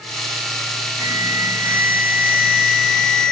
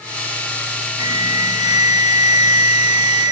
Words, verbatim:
(no speech)